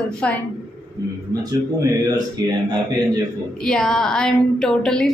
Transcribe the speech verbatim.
Fine. Mm. Much welcome viewers. I'm happy and joyful. Yeah, I'm totally